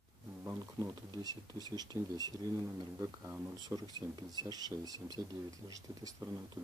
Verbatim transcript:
Банкнота десять тысяч тенге, серийный номер гэ ка ноль сорок семь пятьдесят шесть семьдесят девять, лежит этой стороной.